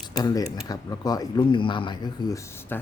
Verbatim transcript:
สแตนเลสนะครับแล้วก็อีกรุ่นหนึ่งมาใหม่ก็คือ